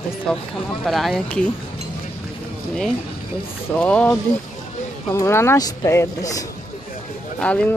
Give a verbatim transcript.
O pessoal fica na praia aqui, né? Depois sobe. Vamos lá nas pedras. Ali no